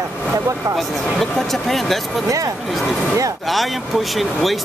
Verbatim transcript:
At what cost? Look what Japan, that's what the yeah. Japanese did. Yeah. I am pushing waste